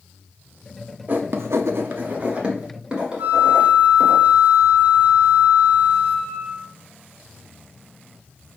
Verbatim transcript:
(no speech)